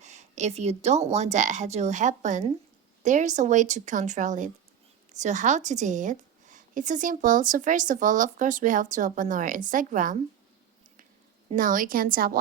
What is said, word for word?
If you don't want that to happen, there's a way to control it. So how to do it? It's so simple. So first of all, of course, we have to open our Instagram. Now you can tap